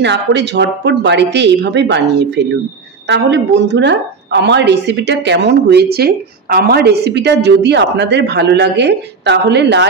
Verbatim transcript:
না করে ঝটপট বাড়িতে এইভাবে বানিয়ে ফেলুন। তাহলে বন্ধুরা, আমার রেসিপিটা কেমন হয়েছে? আমার রেসিপিটা যদি আপনাদের ভালো লাগে তাহলে লাইক